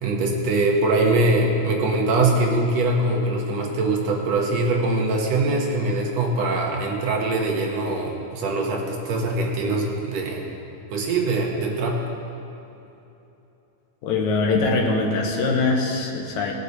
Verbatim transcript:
En- Este, por ahí me, me comentabas que Duki era como que los que más te gusta, pero así recomendaciones que me des como para entrarle de lleno, o sea, los artistas argentinos de, pues sí, de, de trap. Muy bien, ahorita recomendaciones, o sea,